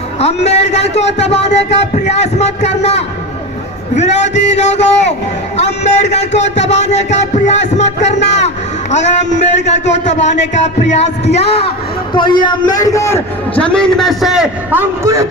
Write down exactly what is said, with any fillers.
अम्बेडकर को दबाने का प्रयास मत करना। विरोधी लोगों, अम्बेडकर को दबाने का प्रयास मत करना। अगर अम्बेडकर को दबाने का प्रयास किया तो ये अम्बेडकर जमीन में से अंकुरित